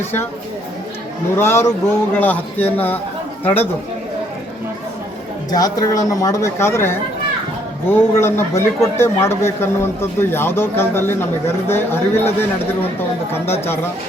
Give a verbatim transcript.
ನೂರಾರು ಗೋವುಗಳ ಹತ್ಯೆಯನ್ನು ತಡೆದು ಜಾತ್ರೆಗಳನ್ನು ಮಾಡಬೇಕಾದ್ರೆ ಗೋವುಗಳನ್ನು ಬಲಿ ಕೊಟ್ಟೇ ಮಾಡಬೇಕನ್ನುವಂಥದ್ದು ಯಾವುದೋ ಕಾಲದಲ್ಲಿ ನಮಗೆ ಅರಿದೇ ಅರಿವಿಲ್ಲದೆ ನಡೆದಿರುವಂಥ ಒಂದು ಕಂದಾಚಾರ.